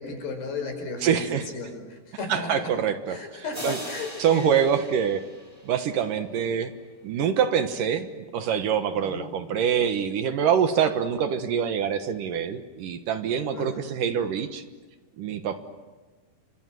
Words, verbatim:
Épico, ¿no? De la Sí, criogenización. correcto. Son son juegos que básicamente nunca pensé, o sea, yo me acuerdo que los compré y dije: "Me va a gustar", pero nunca pensé que iba a llegar a ese nivel. Y también me acuerdo que ese Halo Reach, mi papá